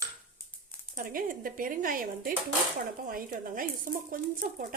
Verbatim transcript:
பாருங்க இந்த பெருங்காயம் வந்து டூர் போனப்போ வாங்கிட்டு வந்தாங்க. இது சும்மா கொஞ்சம் போட்டால்